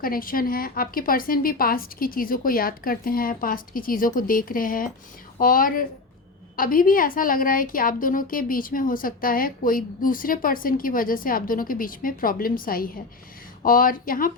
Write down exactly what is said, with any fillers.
Connection है। आपके person भी पास्ट की चीज़ों को याद करते हैं, पास्ट की चीज़ों को देख रहे हैं और अभी भी ऐसा लग रहा है कि आप दोनों के बीच में हो सकता है कोई दूसरे पर्सन की वजह से आप दोनों के बीच में प्रॉब्लम्स आई है। और यहाँ